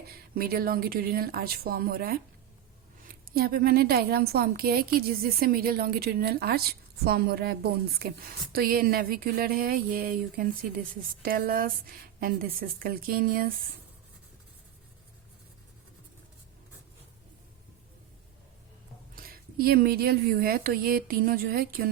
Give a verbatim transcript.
Medial longitudinal arch form हो रहा है। यहाँ पे मैंने डायग्राम फॉर्म किया है कि जिस जिससे मीडियल लॉन्गिट्यूडिनल आर्च फॉर्म हो रहा है बोन्स के। तो ये नेविकुलर है, ये you can see this is tells and this is calcaneus. ये मीडियल व्यू है, तो ये तीनों जो है क्यों